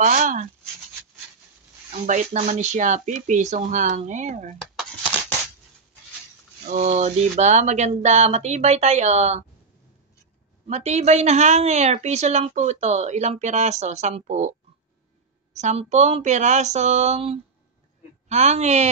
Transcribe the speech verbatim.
pa. Ang bait naman ni Shopee, pisong hanger. Oh, di ba? Maganda, matibay tayo. Matibay na hanger, piso lang po to. Ilang piraso? Sampu. Sampung pirasong hanger.